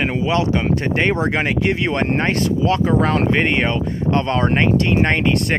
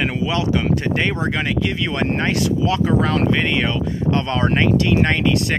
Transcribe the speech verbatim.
And welcome. Today we're going to give you a nice walk around video of our nineteen ninety-six